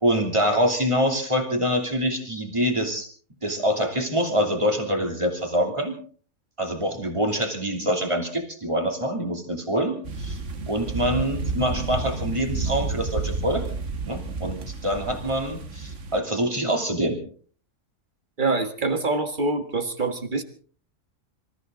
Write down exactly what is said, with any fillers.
Und daraus hinaus folgte dann natürlich die Idee des, des Autarkismus, also Deutschland sollte sich selbst versorgen können. Also brauchten wir Bodenschätze, die es in Deutschland gar nicht gibt, die woanders waren, die mussten wir uns holen. Und man, man sprach halt vom Lebensraum für das deutsche Volk. Ne? Und dann hat man halt versucht, sich auszudehnen. Ja, ich kenne das auch noch so, du hast, glaube ich, ein bisschen